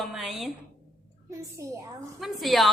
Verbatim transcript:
ไหมมันเสียวมันเสียว